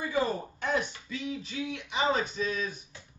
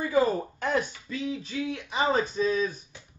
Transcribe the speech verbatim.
we go. S B G Alex's